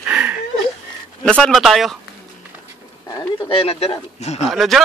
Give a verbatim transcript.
Nasaan ba tayo? Ah, dito tayo nagdiran. Ah, nagdiran?